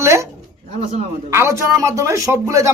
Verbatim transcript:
আলোচনার মাধ্যমে সবগুলো